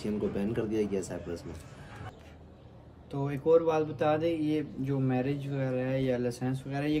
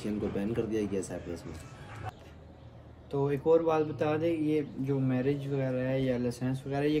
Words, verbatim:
को बैन कर दिया गया साइप्रस में। तो एक और बात बता दें, ये जो मैरिज वगैरह है या लाइसेंस वगैरह ये